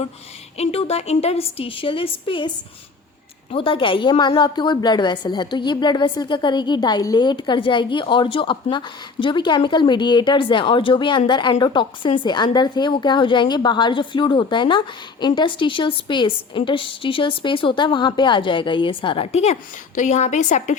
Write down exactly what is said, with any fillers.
Into the interstitial space. होता क्या है, ये मान लो आपकी कोई ब्लड वेसल है, तो ये ब्लड वेसल क्या करेगी, डायलेट कर जाएगी और जो अपना जो भी केमिकल मीडिएटर्स हैं और जो भी अंदर एंडोटॉक्सिन्स है अंदर थे वो क्या हो जाएंगे, बाहर जो फ्लूइड होता है ना, इंटरस्टिशियल स्पेस इंटरस्टिशियल स्पेस होता है वहाँ पे आ जाएगा ये सारा, ठीक है। तो यहाँ पे सेप्टिक